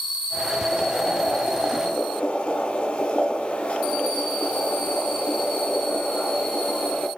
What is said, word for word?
(no speech)